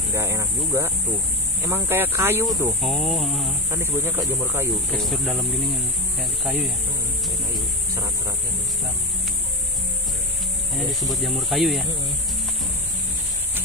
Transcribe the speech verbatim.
nggak enak juga tuh. Emang kayak kayu tuh. Oh. Kan disebutnya kayak jamur kayu. Tekstur tuh. Dalam gini kan kayak kayu ya. Hmm, kayak kayu. Serat-seratnya tuh. Serat. Hanya disebut jamur kayu ya. Hmm.